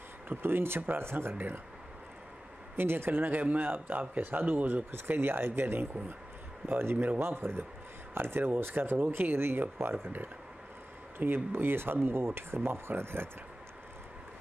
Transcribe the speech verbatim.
तो तू इनसे प्रार्थना कर देना, इन्हें कर लेना कि मैं आप, आपके साधु को जो कुछ कह दिया आज्ञा नहीं कहूँगा, बाबा जी मेरे को माफ़ कर दो, और तेरे वो उसका तो रोक ही पार कर देना। तो ये ये साधु को वो ठीक माफ़ करा देगा तेरा।